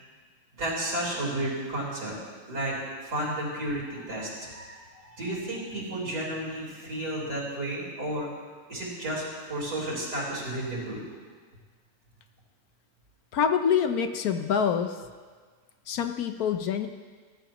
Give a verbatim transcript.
That's such a weird concept, like fandom purity test. Do you think people generally feel that way, or is it just for social status within the group? Probably a mix of both. Some people gen-